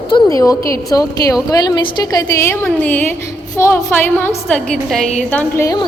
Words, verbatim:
వస్తుంది, okay it's okay. ఒకవేళ mistake అయితే ఏముంది, ఫోర్ ఫైవ్ మార్క్స్ తగ్గింటాయి, దాంట్లో ఏముంది.